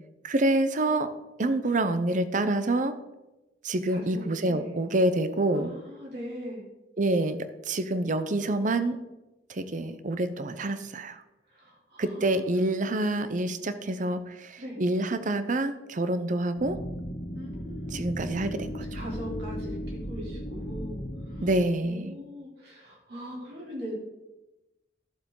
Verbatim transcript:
그래서 형부랑 언니를 따라서 지금 이곳에 오게 되고 아 네. 예 여 지금 여기서만 되게 오랫동안 살았어요. 그때 일하 일 시작해서 네. 일하다가 결혼도 하고 음. 지금까지 살게 된 그 거죠. 자선까지 끼고 계시고. 네. 오. 아 그러면은